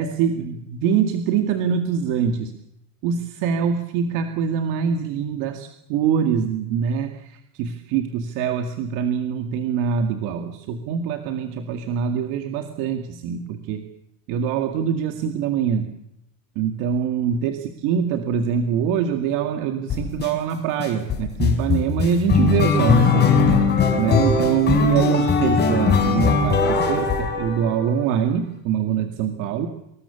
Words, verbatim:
vinte, trinta minutos antes. O céu fica a coisa mais linda, as cores, né? Que fica o céu, assim, para mim não tem nada igual. Eu sou completamente apaixonado e eu vejo bastante, assim, porque eu dou aula todo dia às cinco da manhã. Então, terça e quinta, por exemplo, hoje eu dei aula, eu sempre dou aula na praia, aqui em Ipanema, e a gente vê o sol, né? Então, e aí, terça, sexta, eu dou aula online, com uma aluna de São Paulo,